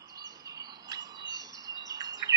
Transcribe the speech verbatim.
(no speech)